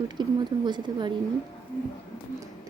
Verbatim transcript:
চটকির মতন বোঝাতে পারিনি।